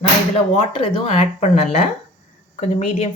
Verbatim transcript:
நான் இதில் வாட்டர் எதுவும் ஆட் பண்ணலை. கொஞ்சம் மீடியம்